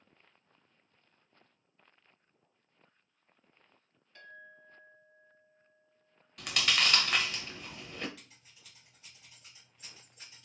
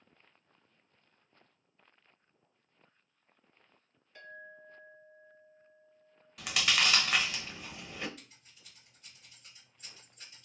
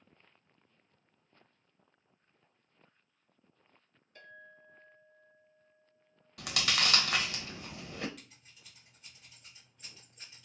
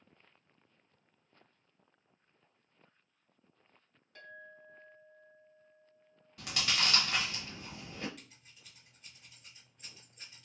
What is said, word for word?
(no speech)